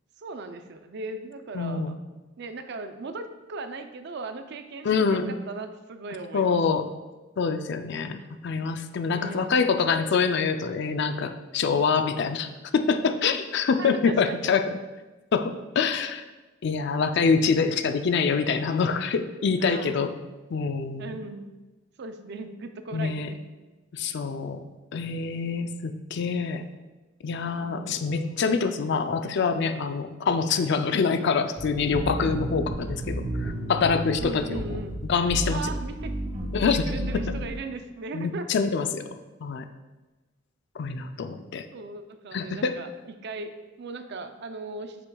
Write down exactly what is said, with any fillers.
そうなんですよね。だかうら、ん。ね、なんか戻りたくはないけど、あの経験しといてよかっうん。たなってすごい思います。そう、そうですよね。わかります。でもなんか若い子とかにそういうの言うとね、なんか昭和みたいなああ、言わ確かに。れちゃう。そういやー、若いうちでしかできないよみたいなの言いたいけど。ううん。ん。そうですね。ぐっとこらえて。ね、そう。えー、すっげえ。いやー、私めっちゃ見てます。まあ私はね、あの、貨物には乗れないから普通に旅客の方からですけど、働く人たちをうんうんうん。ガン見してますよ。ああ、見て、見てくれてる人がいるんですね。めっちゃ見てますよ。はい。すごいなと思って。そう、なんかね、なんか、一回、もうなんか、あのー